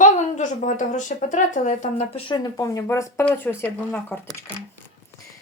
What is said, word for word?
Не дуже багато грошей потратила, я там напишу і не пам'ятаю, бо розплачуюсь я двома карточками.